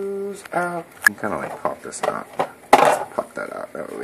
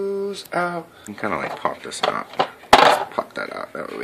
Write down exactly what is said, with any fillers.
out. You can kind of like pop this out. Let's pop that out. That way